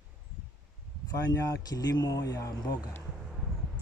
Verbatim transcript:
fanya kilimo ya mboga.